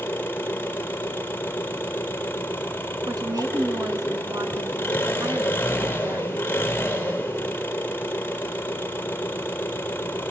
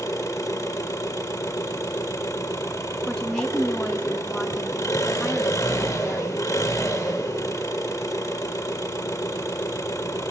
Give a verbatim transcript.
For to make a noise with water is highly necessary.